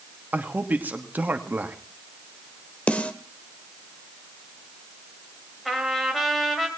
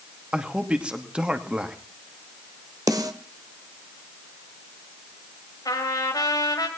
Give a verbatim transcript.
I hope it's a dark black.